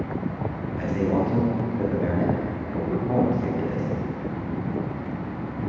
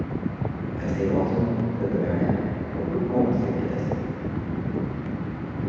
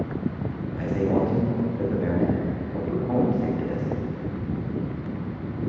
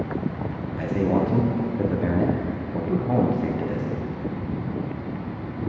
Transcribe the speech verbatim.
I say autumn, but apparently Oklahoma is taking the test.